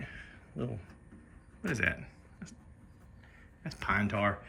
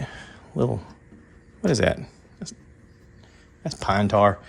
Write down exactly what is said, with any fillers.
little, what is that? That's, that's pine tar.